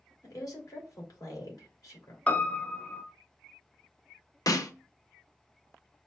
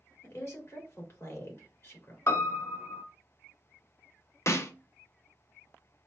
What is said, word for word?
It is a dreadful plague, she grumbled.